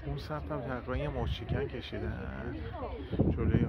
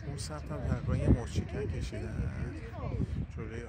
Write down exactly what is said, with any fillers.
اون سمت هم تقریبا یه مچ شکن کشیدن جلوی